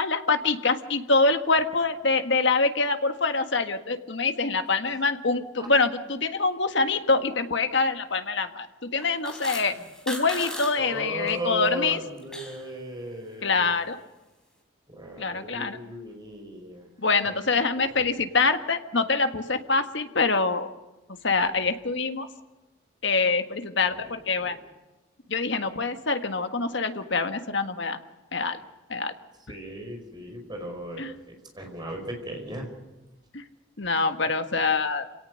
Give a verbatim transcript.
las paticas y todo el cuerpo de, de, del ave queda por fuera. O sea, yo, tú me dices en la palma de mi mano, un, tú, bueno, tú, tú tienes un gusanito y te puede caer en la palma de la mano. Tú tienes, no sé, un huevito de, de, de codorniz. Claro, claro, claro. Bueno, entonces déjame felicitarte. No te la puse fácil, pero, o sea, ahí estuvimos. Eh, felicitarte porque, bueno, yo dije, no puede ser que no va a conocer al tupear venezolano, me da, me da algo, me da algo. Sí, sí, pero es, es una ave pequeña. No, pero, o sea,